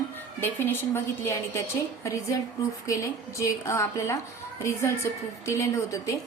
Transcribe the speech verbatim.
Definition बघितली आणि त्याचे रिझल्ट प्रूफ केले, जे आपल्याला रिझल्टचं प्रूफ दिलेलं होतं ते.